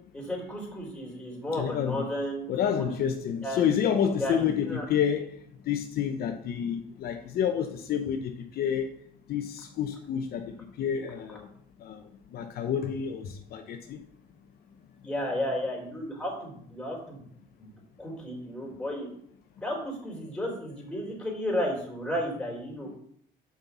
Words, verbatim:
They said couscous is, is more of a Yeah, northern well, that's food. interesting. So is it And almost the yeah, same way they yeah, prepare this thing that they like? Is it almost the same way they prepare this couscous that they prepare um, um, macaroni or spaghetti? yeah, yeah, yeah. You, you have to you have to cook it, you know, boil it. That couscous is just is basically rice or rice that you know.